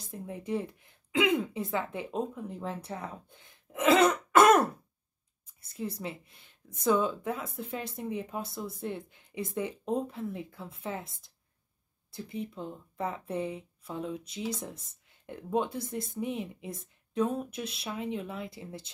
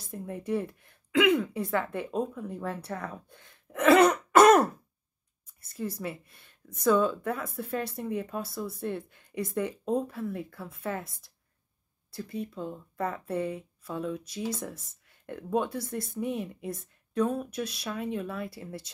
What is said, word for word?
thing they did is that they openly went out. Excuse me. So that's the first thing the apostles did, is they openly confessed to people that they followed Jesus. What does this mean? Is don't just shine your light in the